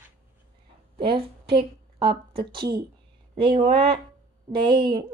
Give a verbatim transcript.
Biff picked up the key. They ran, they